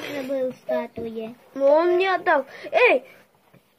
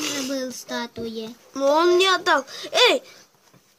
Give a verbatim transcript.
Треба статує. Ну он не отдал. Эй!